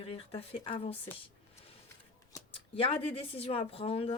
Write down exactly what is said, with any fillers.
T'as fait avancer. Il y aura des décisions à prendre.